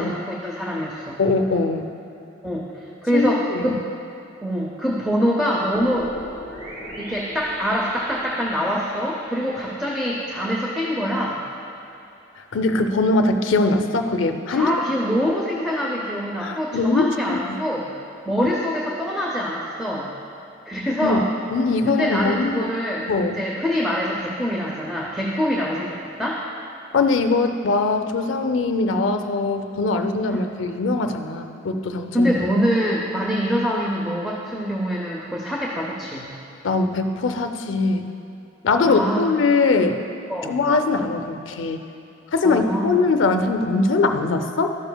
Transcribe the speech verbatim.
갖고 있던 사람이었어. 오, 오. 어. 그래서 그, 어, 그 번호가 너무 이렇게 딱 알아서 딱딱딱딱 나왔어. 그리고 갑자기 잠에서 깬 거야. 근데 그 번호가 다 기억났어? 그게 한 아, 기억 너무 생생하게 기억났고 정확히 알았고 머릿속에서 떠나지 않았어. 그래서 음, 이거 근데 나는 그거를 어. 이제 흔히 말해서 개꿈이라 하잖아. 개꿈이라고 생각했다? 근데 이거 막 조상님이 나와서 번호 알려준다면 되게 유명하잖아. 로또 당첨. 근데 너는 만약 이런 상황이면 너 같은 경우에는 그걸 사겠다, 그치? 나 백 퍼센트 사지. 나도 로또를 어. 좋아하진 않아 그렇게. 하지만 이거는 사람 넌 설마 안 샀어?